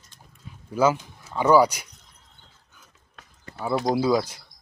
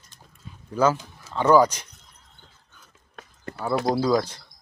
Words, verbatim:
দিলাম, আরও আছে, আরও বন্ধু আছে।